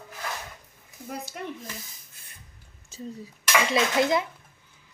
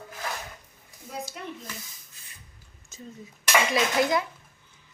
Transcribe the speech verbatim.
બસ કઈ એટલે થઈ જાય.